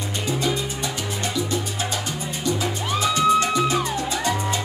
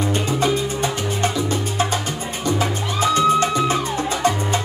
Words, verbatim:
(no speech)